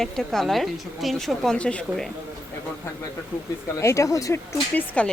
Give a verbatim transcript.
একটা কালার তিনশো পঞ্চাশ করে। এরপর থাকবে একটা টু পিস কালেকশন, এটা হচ্ছে টু পিস কালেকশন।